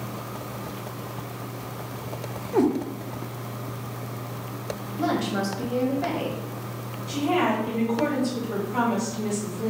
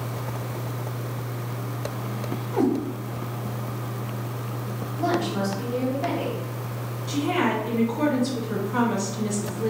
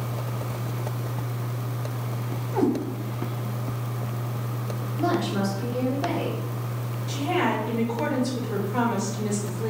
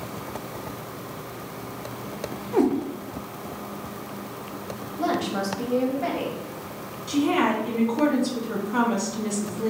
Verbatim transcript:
Lunch must be nearly ready. She had, in accordance with her promise to Missus Lee,